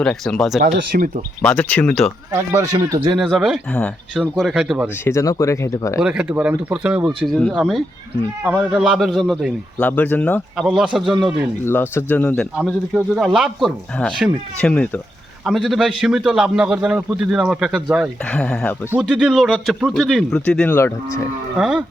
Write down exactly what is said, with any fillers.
রাখছেন বাজার বাজার সীমিত বাজার সীমিত একবার সীমিত জেনে যাবে হ্যাঁ সেজন করে খাইতে পারে সেজন্য করে খাইতে পারে করে খাইতে পারে আমি তো প্রথমে বলছি যে আমি আমার এটা লাভের জন্য দেইনি লাভের জন্য আবার লসের জন্য দেইনি লসের জন্য দেন আমি যদি কেউ যদি লাভ করব সীমিত সীমিত আমি যদি ভাই সীমিত লাভ না করি তাহলে প্রতিদিন আমার প্যাকেজ যায় হ্যাঁ প্রতিদিন লোড হচ্ছে প্রতিদিন প্রতিদিন লোড হচ্ছে হ্যাঁ